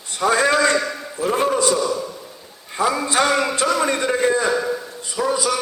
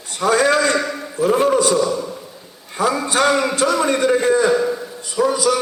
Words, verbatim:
사회의 어른으로서 항상 젊은이들에게 솔선